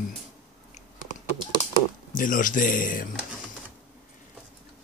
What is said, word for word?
de los de